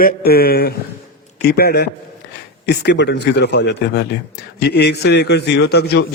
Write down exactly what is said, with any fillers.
Keypad है, इसके buttons की तरफ आ जाते हैं। पहले ये एक से लेकर जीरो तक जो